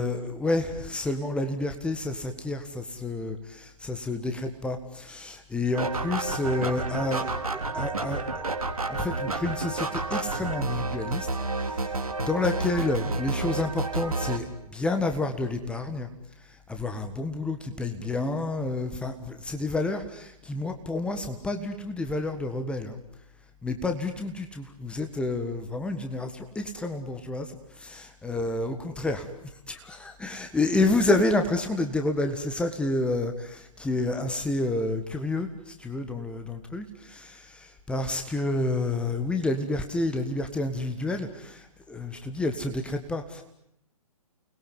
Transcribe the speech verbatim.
Euh, ouais, seulement la liberté, ça s'acquiert, ça se, ça se décrète pas. Et en plus, euh, à, à, à, en fait, on crée une société extrêmement individualiste, dans laquelle les choses importantes, c'est bien avoir de l'épargne, avoir un bon boulot qui paye bien. Enfin, euh, c'est des valeurs qui, moi, pour moi, sont pas du tout des valeurs de rebelles. Hein. Mais pas du tout, du tout. Vous êtes euh, vraiment une génération extrêmement bourgeoise. Euh, au contraire. et, et vous avez l'impression d'être des rebelles. C'est ça qui est, euh, qui est assez euh, curieux, si tu veux, dans le, dans le truc. Parce que, euh, oui, la liberté, la liberté individuelle, euh, je te dis, elle ne se décrète pas.